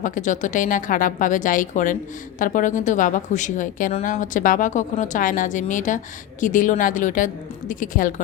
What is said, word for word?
বাবাকে যতটাই না খারাপভাবে যাই করেন তারপরেও কিন্তু বাবা খুশি হয়, কেননা হচ্ছে বাবা কখনো চায় না যে মেয়েটা কি দিল না দিল এটার দিকে খেয়াল করে।